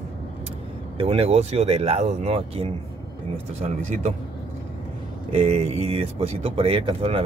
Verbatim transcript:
de un negocio de helados, ¿no? Aquí en, en nuestro San Luisito. Eh, y despuesito por ahí alcanzaron a ver